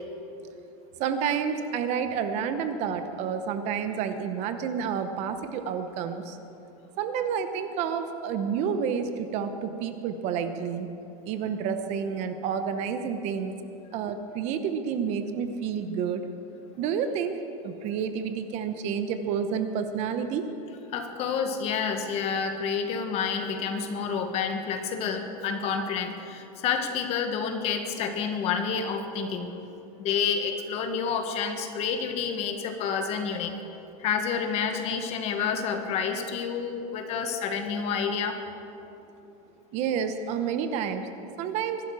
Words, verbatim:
Sometimes I write a random thought, uh, sometimes I imagine uh, positive outcomes. Sometimes I think of uh, new ways to talk to people politely. Even dressing and organizing things, uh, creativity makes me feel good. Do you think uh, creativity can change a person's personality? Of course, yes, yeah, creative mind becomes more open, flexible, and confident. Such people don't get stuck in one way of thinking. They explore new options. Creativity makes a person unique. Has your imagination ever surprised you with a sudden new idea? Yes, uh, many times. Sometimes